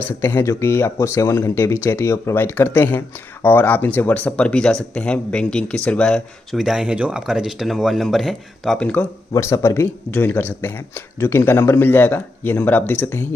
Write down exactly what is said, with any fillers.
सकते हैं, जो कि आपको सेवन घंटे भी चैट प्रोवाइड करते हैं। और आप इनसे व्हाट्सएप पर भी जा सकते हैं। बैंकिंग की सुविधा सुविधाएं हैं, जो आपका रजिस्टर्ड मोबाइल नंबर है, तो आप इनको व्हाट्सएप पर भी ज्वाइन कर सकते हैं, जो कि इनका नंबर मिल जाएगा। ये नंबर आप देख सकते हैं।